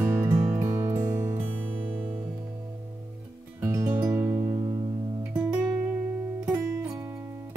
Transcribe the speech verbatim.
(no speech)